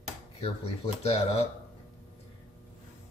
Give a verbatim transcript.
Carefully flip that up.